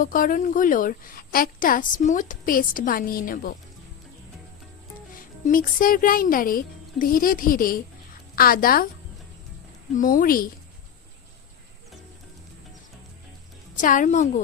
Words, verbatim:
উপকরণগুলোর একটা smooth paste বানিয়ে নেব। মিক্সার গ্রাইন্ডারে ধীরে ধীরে আদা, মৌরি, চারমগজ,